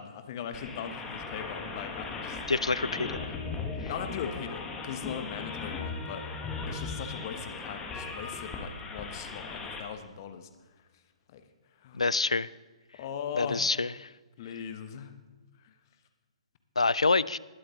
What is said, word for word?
I think I'm actually done for this paper. Like, I can just... Do you have to like repeat it? I don't have to repeat it, because it's not a mandatory one, but it's just such a waste of time. I just wasted like one slot, like a thousand dollars. Like... That's true. Oh, that is true. Please. Uh, I feel like